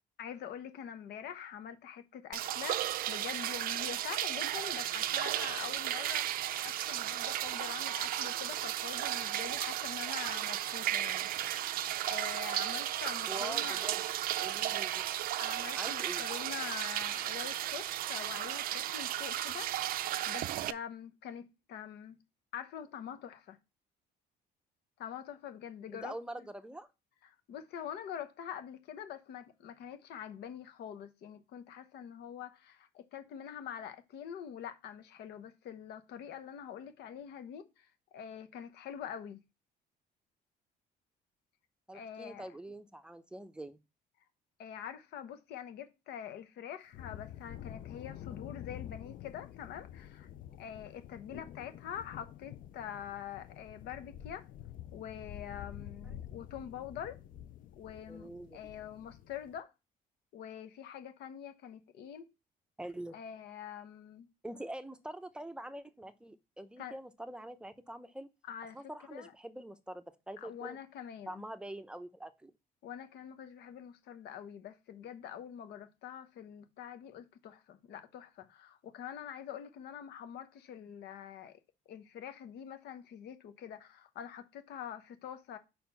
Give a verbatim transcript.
عايزه اقول لك انا امبارح عملت حته اكله بجد. هي سهله جدا بس عشان انا اول مره ادخل المطبخ وافضل اعمل اكل وكده، فالحوار بالنسبه لي حاسه ان انا مبسوطه يعني. آه عملت واو مكرونه. بجد، قولي لي دي عملت عامل ايه؟ مكرونه وايت صوص وعليها صوص من فوق كده. بس آم، كانت آم، عارفه لو طعمها تحفه. طعمها تحفه بجد. ايه ده، اول جربت. مره تجربيها؟ بصي هو انا جربتها قبل كده بس ما ما كانتش عجباني خالص يعني. كنت حاسه ان هو اكلت منها معلقتين ولا مش حلو، بس الطريقه اللي انا هقولك عليها دي آه، كانت حلوه قوي. طب احكي لي، طيب آه، قولي لي انت عملتيها ازاي؟ آه، عارفه بصي انا جبت آه، الفراخ، آه، بس كانت هي صدور زي البانيه كده تمام. آه، التتبيله بتاعتها حطيت آه، آه، باربيكيا و آم، وتوم باودر جميل جدا. ومستردة. وفي حاجة تانية كانت ايه؟ حلو. آم، انت المستردة طيب عملت معاكي، قولي لي كده، كان المستردة عملت معاكي طعم حلو؟ على اصلا صراحة مش فكرة. بحب المستردة، فخايفة يكون وانا كمان طعمها باين قوي في الاكل. وانا كمان ما كنتش بحب المسترد قوي، بس بجد اول ما جربتها في البتاعة دي قلت تحفة، لا تحفة. وكمان انا عايزة اقولك ان انا ما حمرتش ال- الفراخ دي مثلا في زيت وكده. انا حطيتها في طاسة